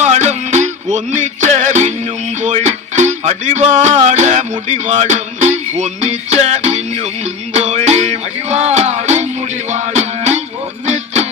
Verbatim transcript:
വാളും ഒന്നിച്ച് മിന്നുമ്പോൾ അടിവാള മുടിവാളും ഒന്നിച്ച് മിന്നുമ്പോൾ അടിവാളും മുടിവാളും